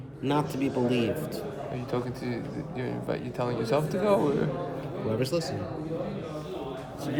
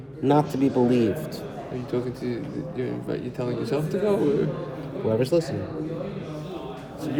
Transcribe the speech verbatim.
not to be believed. Are you talking to, you're, you're telling yourself to go, or? Whoever's listening.